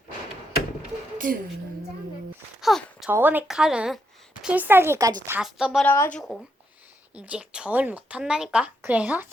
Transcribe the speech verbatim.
허, 저번에 칼은 필살기까지 다 써버려가지고 이제 저걸 못한다니까. 그래서